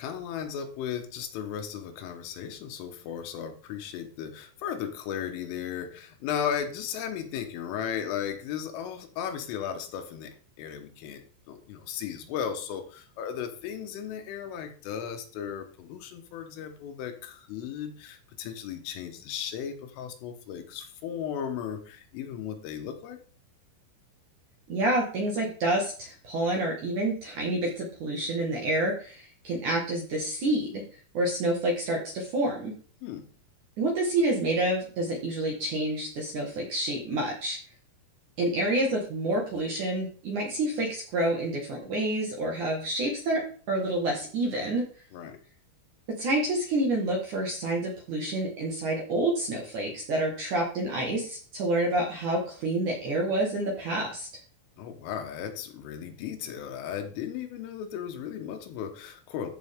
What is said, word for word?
Kind of lines up with just the rest of the conversation so far, so I appreciate the further clarity there. Now, it just had me thinking, right? Like, there's al- obviously a lot of stuff in the air that we can't, you know, see as well. So, are there things in the air like dust or pollution, for example, that could potentially change the shape of how snowflakes form or even what they look like? Yeah, things like dust, pollen, or even tiny bits of pollution in the air can act as the seed where snowflake starts to form. Hmm. And what the seed is made of doesn't usually change the snowflake's shape much. In areas with more pollution, you might see flakes grow in different ways or have shapes that are a little less even. Right. But scientists can even look for signs of pollution inside old snowflakes that are trapped in ice to learn about how clean the air was in the past. Oh wow, that's really detailed. I didn't even know that there was really much of a